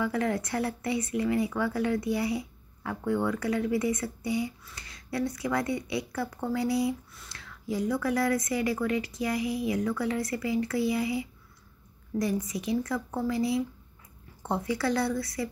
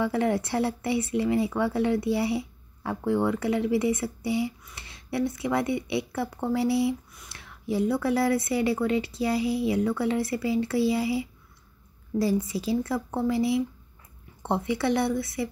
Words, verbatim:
Colour अच्छा लगता है इसलिए मैंने एक्वा कलर दिया है, आप कोई और कलर भी दे सकते हैं। देन उसके बाद एक कप को मैंने येलो कलर से डेकोरेट किया है, येलो कलर से पेंट किया है। देन सेकेंड कप को मैंने कॉफ़ी कलर से